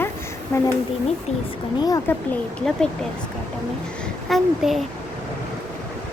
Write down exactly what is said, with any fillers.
మనం దీన్ని తీసుకొని ఒక ప్లేట్లో పెట్టేసుకోవటమే, అంతే.